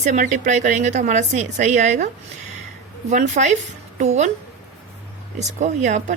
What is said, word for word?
से मल्टीप्लाई करेंगे तो हमारा सही आएगा वन फाइव टू वन। इसको यहाँ पर